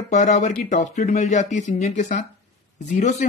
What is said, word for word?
Per hour की top speed मिल जाती है इस इंजन के साथ। जीरो से